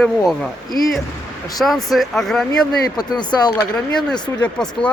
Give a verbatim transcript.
Перемога. И шансы огроменные, потенциал огроменный, судя по складу.